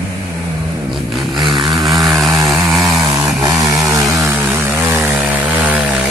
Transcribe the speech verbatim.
(no speech)